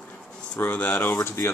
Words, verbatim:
throw that over to the other